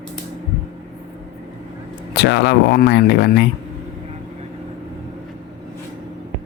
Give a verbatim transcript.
చాలా బాగున్నాయండి ఇవన్నీ.